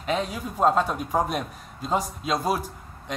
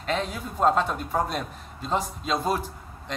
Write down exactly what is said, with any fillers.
Eh, you people are part of the problem because your vote